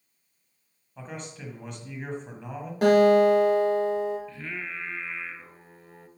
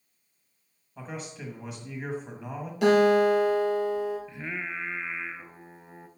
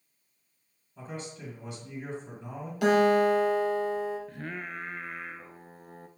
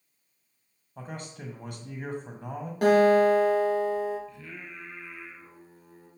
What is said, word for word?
Augustine was eager for knowledge.